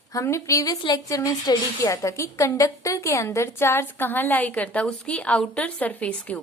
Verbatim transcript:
हमने previous lecture में study किया था कि कंडक्टर के अंदर चार्ज कहाँ लाई करता है, उसकी आउटर सरफेस के ऊपर।